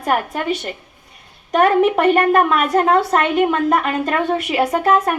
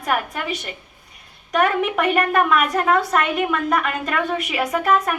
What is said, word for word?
आजचा विषय. तर मी पहिल्यांदा माझं नाव सायली मंदा अनंतराव जोशी असं का सांग